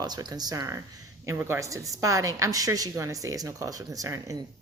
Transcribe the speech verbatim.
cause for concern in regards to the spotting. I'm sure she's going to say it's no cause for concern in